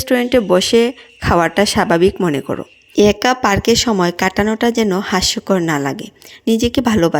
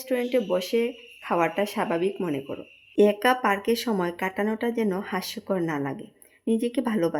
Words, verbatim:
রেস্টুরেন্টে বসে খাওয়াটা স্বাভাবিক মনে করো। একা পার্কে সময় কাটানোটা যেন হাস্যকর না লাগে। নিজেকে ভালোবাসো।